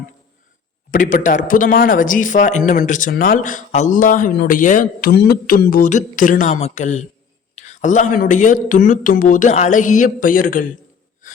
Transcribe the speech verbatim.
அப்படிப்பட்ட அற்புதமான வஜீஃபா என்னவென்று சொன்னால் அல்லாஹ்வினுடைய தொண்ணூத்தொன்பது திருநாமக்கள், அல்லாஹ்வினுடைய தொண்ணூத்தொன்பது அழகிய பெயர்கள்.